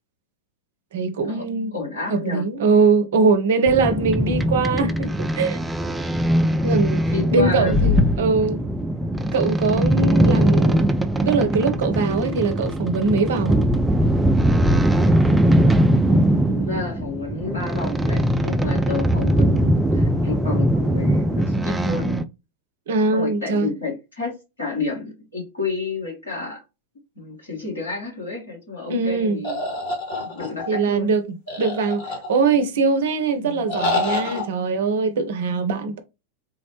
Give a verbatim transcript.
Thấy cũng Ờ, ổn áp hợp nhỉ? lý. Ừ, ổn nên nên là mình đi qua. Còn Đi bên qua cậu là thì ừ, cậu có làm tức là cái lúc cậu vào ấy thì là cậu phỏng vấn mấy vòng? thực ra là phỏng vấn ba vòng đấy, nhưng mà tớ phỏng vấn một vòng với sếp hơn. À, Xong rồi tại trời. vì phải test cả điểm i kiu với cả ừ, chứng chỉ tiếng Anh các thứ ấy, nói chung là ok Ừ, thì được đặc thì cách là hơn. được được vào. Ôi, siêu thế nên rất là giỏi nha. Trời ơi, tự hào bạn.